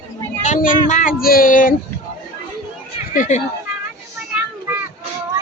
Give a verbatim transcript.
Can you imagine?